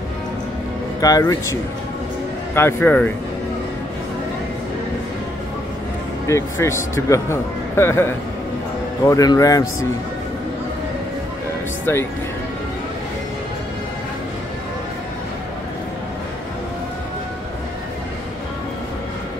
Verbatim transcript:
Guy Ritchie, Guy Fieri. Big fish to go. Gordon Ramsay uh, steak.